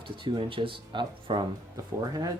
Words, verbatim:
to two inches up from the forehead.